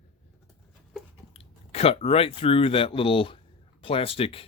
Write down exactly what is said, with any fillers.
cut right through that little plastic